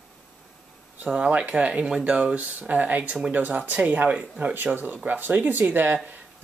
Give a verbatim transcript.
So I like uh, in Windows uh, eight and Windows R T how it how it shows a little graph. So you can see there